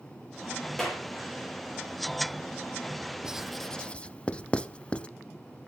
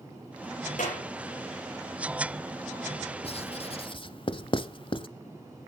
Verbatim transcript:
(no speech)